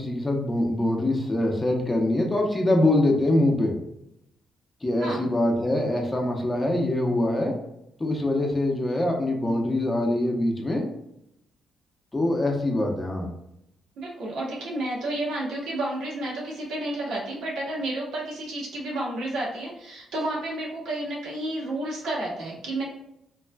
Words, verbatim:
किसी के साथ बाउंड्री सेट करनी है तो आप सीधा बोल देते हैं मुंह पे कि ऐसी बात है, ऐसा मसला है, ये हुआ है, तो इस वजह से जो है अपनी बाउंड्रीज आ रही है बीच में, तो ऐसी बात है। हाँ बिल्कुल। और देखिए मैं तो ये मानती हूँ कि बाउंड्रीज़ मैं तो किसी पे नहीं लगाती, बट अगर मेरे ऊपर किसी चीज़ की भी बाउंड्रीज़ आती है, तो वहाँ पे मेरे को कहीं न कहीं रूल्स का रहता है कि मैं